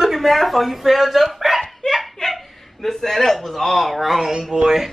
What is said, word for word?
Look at math on you failed your the setup was all wrong, boy.